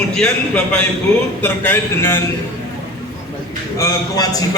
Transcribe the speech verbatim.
Kemudian Bapak Ibu terkait dengan uh, kewajiban